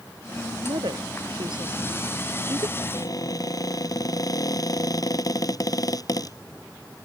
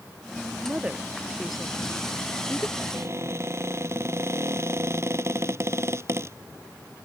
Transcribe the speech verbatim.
Mother, she said.